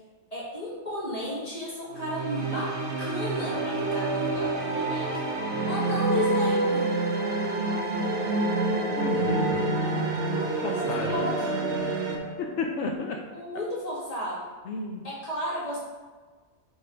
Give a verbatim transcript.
É imponente e são um cara bacana pra ficar no momento. Mas não desdém. Forçado. Muito forçado. É claro, você